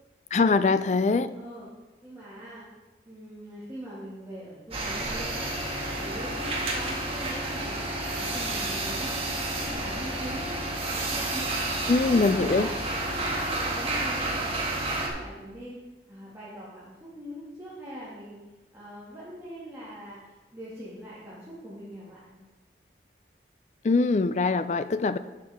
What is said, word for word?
À, ra thế. Ờ, nhưng mà á, ừm, à, khi mà mình về ở chung với bố ấy, thì đôi khi trong những cái bữa ăn của của gia đình mình nấu á, nó lại hơi thiếu đi một chút đi. Ừm, mình Thì hiểu. á, mình cũng đang không biết là mình nên, à, bày tỏ cảm xúc như lúc trước hay là mình, ờ, vẫn nên là điều chỉnh lại cảm xúc của mình hả bạn? Ừm, ra là vậy, tức là b